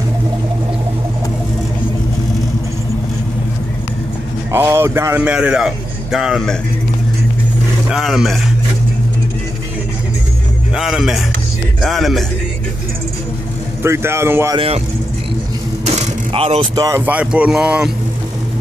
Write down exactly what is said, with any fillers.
All dynamitted out. Dynamite. Dynamite. Dynamite. Dynamite. three thousand watt amp. Auto start, Viper alarm.